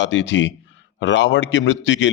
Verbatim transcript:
आती थी। रावण की मृत्यु के